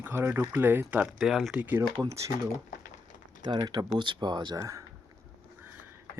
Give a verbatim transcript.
ঘরে ঢুকলে তার দেয়ালটি কীরকম ছিল তার একটা বুঝ পাওয়া যায়।